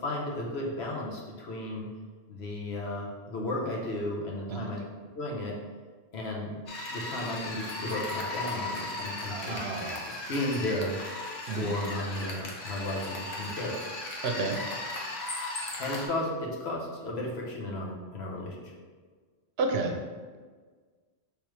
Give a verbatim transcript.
find a good balance between the, uh, the work I do and the time I spend doing it, and the time I can devote to my family and and and being there for my, uh, my wife and kids. Okay. And it's caused it's caused a bit of friction in our in our relationship. Okay.